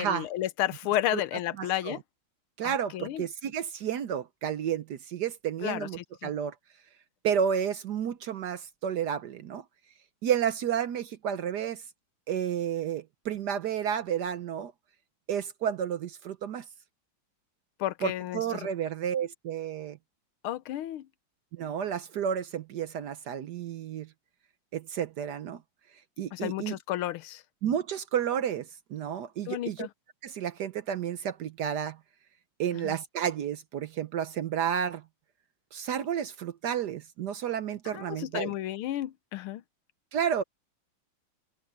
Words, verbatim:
el Ajá. el estar fuera del en la playa. Claro, porque Okey. sigue siendo caliente, sigues teniendo Claro, sí, mucho sí, sí. calor, pero es mucho más tolerable, ¿no? Y en la Ciudad de México al revés, eh, primavera, verano es cuando lo disfruto más. Porque Porque todo estás reverdece Okey. ¿no? Las flores empiezan a salir, etcétera, ¿no? Y O sea, hay y y muchos colores. muchos colores, ¿no? Y Qué yo y yo bonito. creo que si la gente también se aplicara en Ajá. las calles, por ejemplo, a sembrar, pues, árboles frutales, no solamente Ah, eso estaría ornamentales. muy bien. Ajá. Claro.